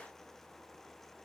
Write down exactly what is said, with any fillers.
(no speech)